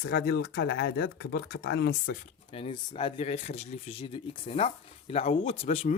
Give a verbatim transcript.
غادي نلقى العدد كبر قطعا من الصفر، يعني العدد اللي غيخرج لي في جي دو اكس هنا الا عوضت باش